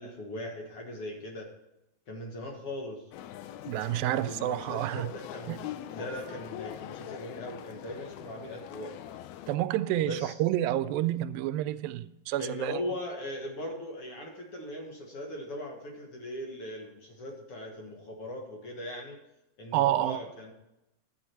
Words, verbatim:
ألف وواحد حاجة زي كده. كان من زمان خالص. لا مش عارف الصراحة. لا لا كان كان مسلسل جميل قوي، كان تقريبا اسمه عميل ألف وواحد. طب ممكن تشرحه بس لي او تقول لي كان بيقول لي في المسلسل اللي ده ايه؟ هو آه، برضو يعني عارف انت اللي هي المسلسلات اللي تبع فكرة اللي هي المسلسلات بتاعت المخابرات وكده يعني. ان اه اه. هو كان